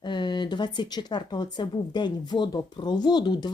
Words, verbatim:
двадцять четвертого це був день водопроводу,